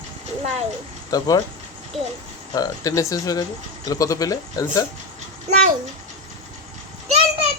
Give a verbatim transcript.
Nine. তারপর ten. হ্যাঁ ten শেষ হয়ে গেছে, তাহলে কত পেলে অ্যান্সার? নাইন।